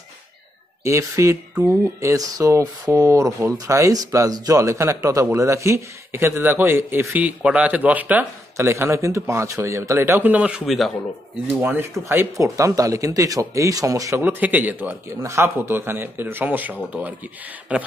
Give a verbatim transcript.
F E two S ও four whole thrice plus জল। এখানে একটা কথা বলে রাখি, এক্ষেত্রে দেখো এফি কটা আছে দশটা, তাহলে এখানেও কিন্তু পাঁচ হয়ে যাবে, তাহলে এটাও কিন্তু আমার সুবিধা হলো। যদি ওয়ান ইস টু ফাইভ করতাম তাহলে কিন্তু এই এই সমস্যাগুলো থেকে যেত আর কি, মানে হাফ হতো, এখানে সমস্যা হতো আর কি, মানে